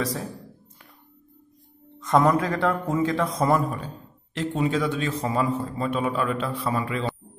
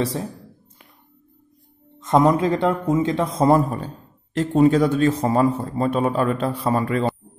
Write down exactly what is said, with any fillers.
আছে সামান্তৰিক এটাৰ কোণকেইটা সমান হ'লে এই কোণকেইটা যদি সমান হয় মই তলত আৰু এটা সামান্তৰিক